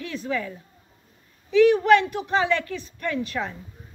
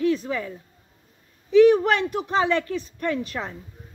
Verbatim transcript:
Israel. He went to collect his pension.